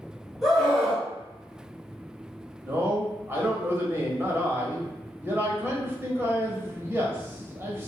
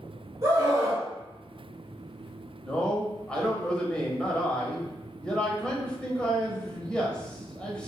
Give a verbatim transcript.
No, I don't know the name, not I. Yet I kind of think I've, yes, I've